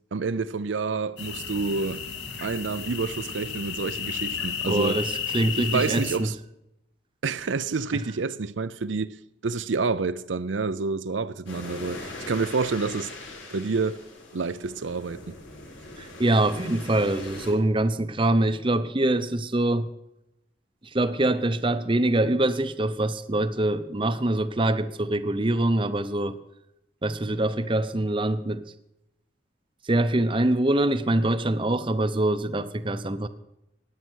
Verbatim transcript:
am Ende vom Jahr musst du Einnahmenüberschuss rechnen mit solchen Geschichten. Also, oh, das klingt richtig weiß nicht, ob's, es ist richtig ätzend. Ich meine, für die, das ist die Arbeit dann, ja, so, so arbeitet man. Aber ich kann mir vorstellen, dass es bei dir leicht ist zu arbeiten. Ja, auf jeden Fall. Also so einen ganzen Kram. Ich glaube, hier ist es so, ich glaube, hier hat der Staat weniger Übersicht, auf was Leute machen. Also klar gibt es so Regulierung, aber so, weißt du, Südafrika ist ein Land mit sehr vielen Einwohnern. Ich meine Deutschland auch, aber so Südafrika ist einfach